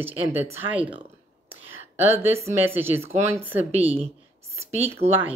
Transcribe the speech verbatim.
And the title of this message is going to be Speak Life